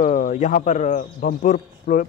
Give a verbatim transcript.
यहाँ पर भमपुर